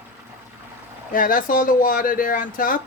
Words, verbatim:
Yeah, that's all the water there on top.